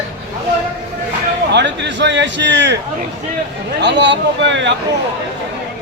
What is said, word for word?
સાડત્રીસો એસી. હાલો આપો ભાઈ આપો.